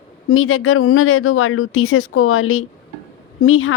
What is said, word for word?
మీ దగ్గర ఉన్నదేదో వాళ్ళు తీసేసుకోవాలి, మీ హ్యాపీ